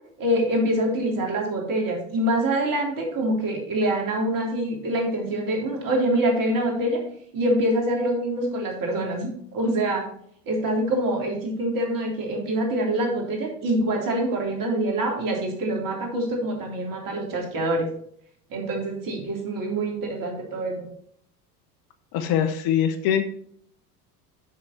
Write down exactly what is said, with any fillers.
eh, empieza a utilizar las botellas y más adelante como que le dan a uno así la intención de, "Mm, oye, mira que hay una botella", y empieza a hacer los mismos con las personas. O sea, está así como el chiste interno de que empieza a tirar las botellas y igual salen corriendo hacia el lado y así es que los mata, justo como también mata a los chasqueadores. Entonces sí, es muy, muy interesante todo eso. O sea, sí, es que